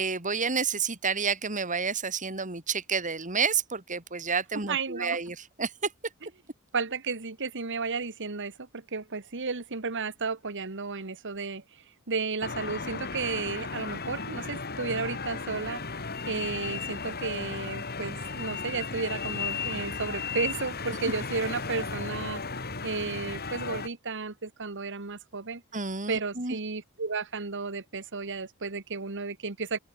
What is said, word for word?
Eh, voy a necesitar ya que me vayas haciendo mi cheque del mes, porque, pues, ya te Ay, motivé a no. ir. Falta que sí, que sí me vaya diciendo eso, porque, pues sí, él siempre me ha estado apoyando en eso de de la salud. Siento que a lo mejor, no sé, si estuviera ahorita sola, eh, siento que, pues, no sé, ya estuviera como en sobrepeso, porque yo sí era una persona, eh, pues, gordita antes cuando era más joven, pero Mm. sí fui bajando de peso ya después de que uno de que empieza